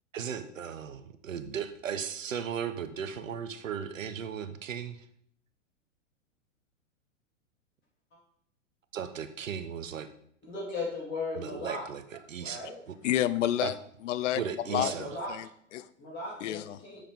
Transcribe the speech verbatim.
Isn't um a, di- a similar but different words for angel and king? Thought the king was like Melek, like a east with Yeah, Malak, Malak, an east Malak, sound. same. It's, yeah.